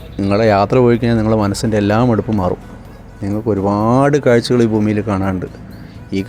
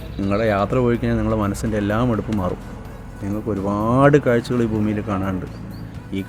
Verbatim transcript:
നിങ്ങളുടെ യാത്ര പോയി കഴിഞ്ഞാൽ നിങ്ങളുടെ മനസ്സിൻ്റെ എല്ലാ മടുപ്പും മാറും. നിങ്ങൾക്ക് ഒരുപാട് കാഴ്ചകൾ ഈ ഭൂമിയിൽ കാണാനുണ്ട്. ഈ